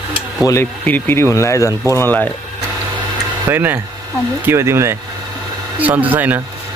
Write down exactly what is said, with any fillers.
पोले पिरी पिरी हुन लाग्यो झन् पोल्न लाग्यो हैन के हो तिमीलाई सन्तोष छैन